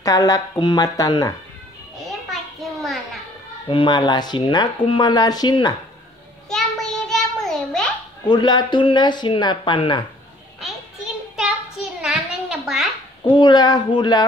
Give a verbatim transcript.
Kala kumatana. Eh, bagaimana? Kumalasina, kumalasina. Siapa-siapa? Kula tuna sinapana. Eh, cinta Cina nanya ba? Kula hula.